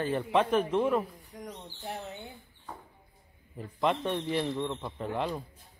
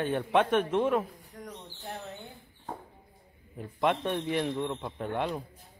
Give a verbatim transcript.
Y el pato es duro. El pato es bien duro para pelarlo.